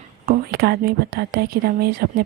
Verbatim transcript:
को एक आदमी बताता है कि रमेश अपने